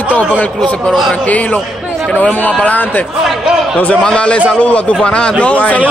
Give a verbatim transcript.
Topo en el cruce, pero tranquilo, que nos vemos más para adelante. Entonces, mándale saludos a tu fanático. No,